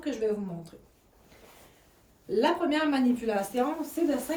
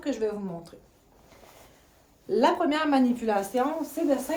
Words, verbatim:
que je vais vous montrer. La première manipulation, c'est de